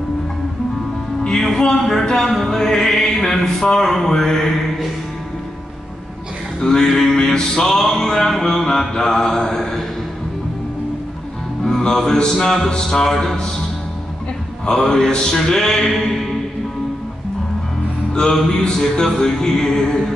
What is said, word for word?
You wander down the lane and far away, leaving me a song that will not die. Love is now the stardust of yesterday, the music of the year.